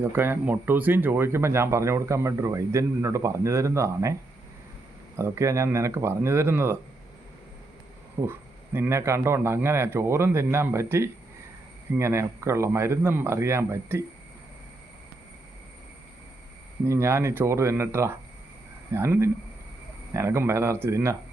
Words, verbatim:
ഇതൊക്കെ മൊട്ടൂസിയും ചോദിക്കുമ്പോൾ ഞാൻ പറഞ്ഞു കൊടുക്കാൻ വേണ്ടി ഒരു വൈദ്യൻ എന്നോട് പറഞ്ഞു തരുന്നതാണേ. അതൊക്കെയാണ് ഞാൻ നിനക്ക് പറഞ്ഞു തരുന്നത്. ഓഹ്, നിന്നെ കണ്ടുകൊണ്ട് അങ്ങനെ ചോറും തിന്നാൻ പറ്റി, ഇങ്ങനെയൊക്കെയുള്ള മരുന്നും അറിയാൻ പറ്റി. നീ ഞാൻ ഈ ചോറ് തിന്നിട്ടാ, ഞാനും തിന്നും, നിനക്കും വേറെ ഇറച്ചി തിന്നാ.